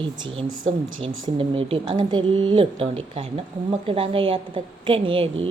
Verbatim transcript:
ഈ ജീൻസും ജീൻസിൻ്റെ മിഡിയും അങ്ങനത്തെ എല്ലാം ഇട്ടോണ്ടി. കാരണം ഉമ്മക്കിടാൻ കഴിയാത്തതൊക്കെ നീ